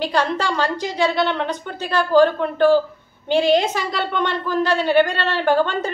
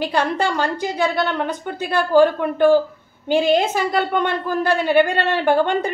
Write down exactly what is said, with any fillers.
మీకు అంతా మంచి జరగాలని మనస్ఫూర్తిగా కోరుకుంటూ మీరు ఏ సంకల్పం అనుకుందో అది నెరవేరాలని భగవంతుడు